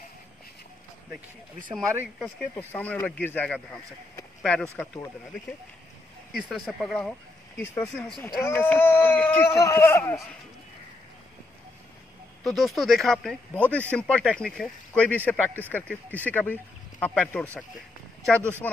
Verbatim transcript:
देखिए अभी से मारेगा कस के तो सामने वाला गिर जाएगा ध्यान से, पैर उसका तोड़ देना। देखिए इस तरह से पकड़ा हो, इस तरह से उठाएंगे से और ये किस तरह से। तो दोस्तों देखा आपने, बहुत ही सिंपल टेक्निक है, कोई भी इसे प्रैक्टिस करके किसी का भी आप पैर तोड़ सकते हैं, चाहे दुश्मन